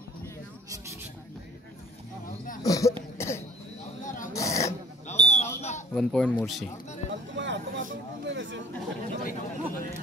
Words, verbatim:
One point Morshi.